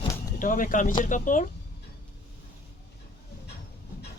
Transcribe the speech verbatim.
এটা হবে কামিজের কাপড়,